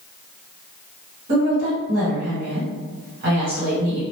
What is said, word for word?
Who wrote that letter, Henriette? I asked late in the evening.